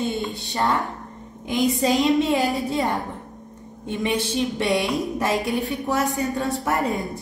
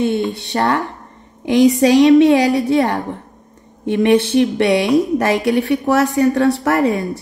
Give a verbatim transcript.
de chá em cem mililitros de água. E mexi bem, daí que ele ficou assim transparente.